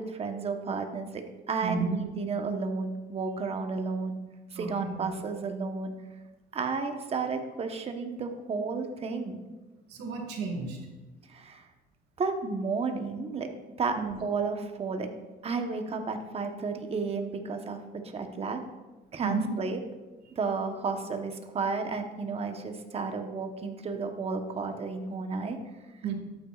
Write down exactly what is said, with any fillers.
with friends or partners. Like I'd eat dinner alone, walk around alone, sit on buses alone. I started questioning the whole thing. So what changed? That morning, like that fall of fall, like I wake up at five thirty a m because of the jet lag, can't sleep. The hostel is quiet, and you know I just started walking through the old quarter in Honai.